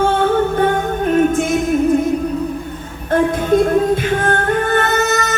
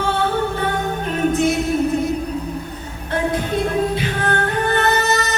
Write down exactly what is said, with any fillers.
ตั้งจิตอธิษฐาน